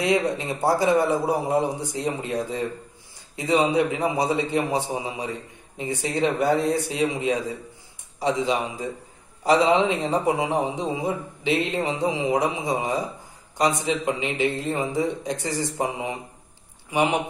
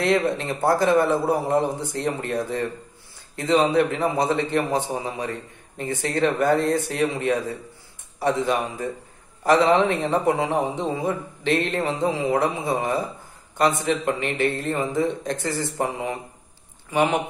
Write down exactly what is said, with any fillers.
நீங்க பாக்குற வேலை கூட உங்களால வந்து செய்ய முடியாது. இது வந்து எப்படின்னா முதலுக்கே மோசம் வந்த மாதிரி, நீங்க செய்யற வேலையே செய்ய முடியாது. அதுதான் வந்து அதனால நீங்க என்ன பண்ணணும்னா வந்து உங்க டெய்லியும் வந்து உங்க உடம்புகளை கான்சன்ட்ரேட் பண்ணி டெய்லியும் வந்து எக்ஸசைஸ் பண்ணணும், வார்ம் அப்